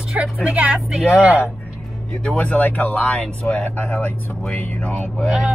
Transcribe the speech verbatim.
trip to the gas station. Yeah. There was like a line, so I, I had like to wait, you know, but... Uh,